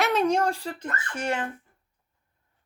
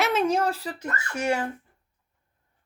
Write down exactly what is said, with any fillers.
А мені ось тече.